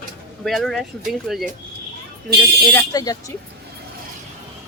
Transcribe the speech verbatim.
বেড়ালোরা shooting চলে যায়, কিন্তু এই রাস্তায় যাচ্ছি